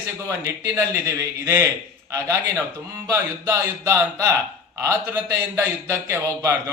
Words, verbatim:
ಸಿಗುವ ನಿಟ್ಟಿನಲ್ಲಿದ್ದೇವೆ ಇದೆ. ಹಾಗಾಗಿ ನಾವು ತುಂಬಾ ಯುದ್ಧ ಯುದ್ಧ ಅಂತ ಆತುರತೆಯಿಂದ ಯುದ್ಧಕ್ಕೆ ಹೋಗ್ಬಾರ್ದು.